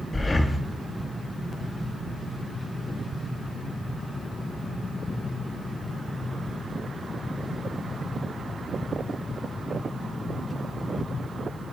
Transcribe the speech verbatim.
(no speech)